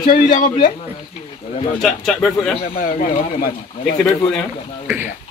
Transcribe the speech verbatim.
Chérie, il a rappelé? Check barefoot, hein? It's barefoot, hein?